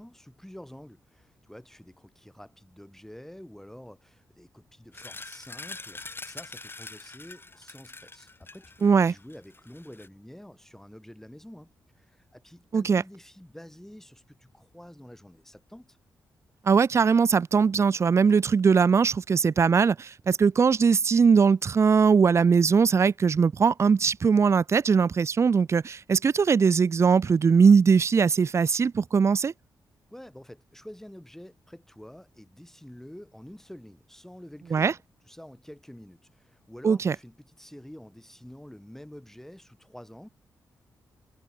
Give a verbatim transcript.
sous plusieurs angles. Tu vois, tu fais des croquis rapides d'objets ou alors des copies de formes simples. Ça, ça fait progresser sans stress. Après, tu peux aussi Ouais, jouer avec l'ombre et la lumière sur un objet de la maison, hein. Et puis, un OK. petit défi basé sur ce que tu croises dans la journée. Ça te tente? Ah ouais, carrément, ça me tente bien, tu vois? Même le truc de la main, je trouve que c'est pas mal parce que quand je dessine dans le train ou à la maison, c'est vrai que je me prends un petit peu moins la tête, j'ai l'impression. Donc, heu, est-ce que tu aurais des exemples de mini défis assez faciles pour commencer? Ouais, bah en fait, choisis un objet près de toi et dessine-le en une seule ligne, sans lever le crayon. Ouais, Tout ça en quelques minutes. Ou alors, tu OK. fais une petite série en dessinant le même objet sous trois angles.